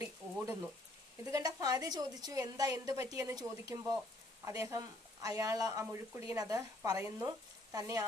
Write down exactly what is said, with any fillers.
ഓടുന്നു. ഇത് കണ്ട ഭാര്യ ചോദിച്ചു എന്താ എന്ത് പറ്റിയെന്ന് ചോദിക്കുമ്പോൾ അദ്ദേഹം അയാൾ ആ മുഴുക്കുടിയൻ അത് പറയുന്നു. തന്നെ